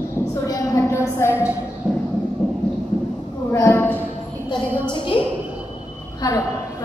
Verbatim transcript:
Sodium hydroxide, chloride ইত্যাদি হচ্ছে কি ক্ষারক।